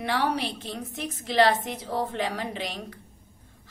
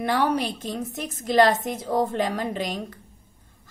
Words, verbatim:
Now making six glasses of lemon drink.